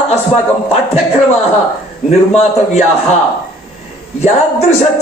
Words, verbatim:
अस्माकं पाठ्यक्रमाः निर्मातव्याः यादृश